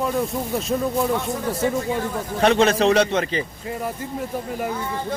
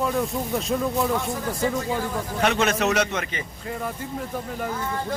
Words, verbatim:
غواړي څوک د شلو غواړي څوک د سلو غواړي خلکو له سہولت ورکې خیراتي مې ته ملاوي